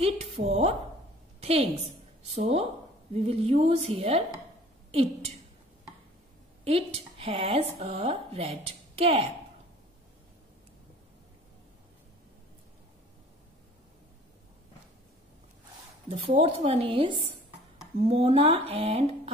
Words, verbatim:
it for things. So we will use here it. It has a red cap. The fourth one is Mona and